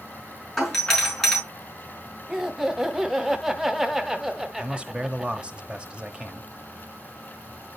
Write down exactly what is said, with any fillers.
I must bear the loss as best as I can.